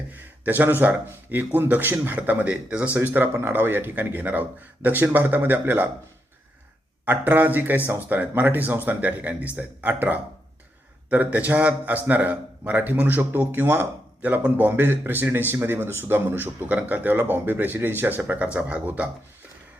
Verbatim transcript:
त्याच्यानुसार एकूण दक्षिण भारतामध्ये त्याचा सविस्तर आपण आढावा या ठिकाणी घेणार आहोत. दक्षिण भारतामध्ये आपल्याला अठरा जी काही संस्थान आहेत, मराठी संस्थान त्या ठिकाणी दिसत आहेत अठरा. तर त्याच्यात असणारं मराठी म्हणू शकतो किंवा ज्याला आपण बॉम्बे प्रेसिडेन्सीमध्ये सुद्धा म्हणू शकतो, कारण का त्यावेळेला बॉम्बे प्रेसिडेन्सी अशा प्रकारचा भाग होता.